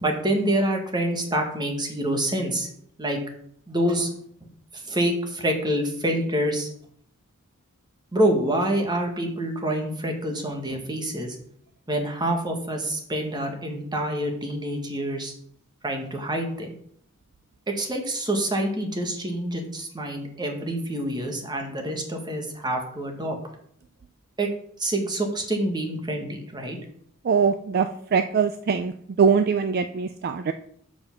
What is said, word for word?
But then there are trends that make zero sense, like those fake freckle filters. Bro, why are people drawing freckles on their faces when half of us spend our entire teenage years trying to hide them? It's like society just changes its mind every few years and the rest of us have to adopt. It's exhausting being trendy, right? Oh, the freckles thing. Don't even get me started.